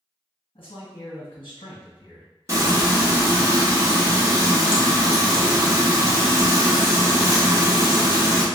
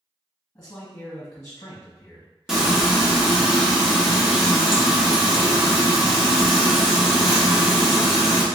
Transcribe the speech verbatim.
A slight air of constraint appeared.